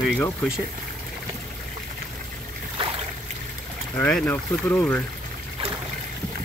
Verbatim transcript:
There you go, push it. Alright, now flip it over.